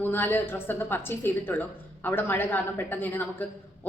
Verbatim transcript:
മൂന്നാല് ഡ്രസ്സൊന്ന് പർച്ചേസ് ചെയ്തിട്ടുള്ളൂ. അവിടെ മഴ കാരണം പെട്ടെന്ന് തന്നെ നമുക്ക്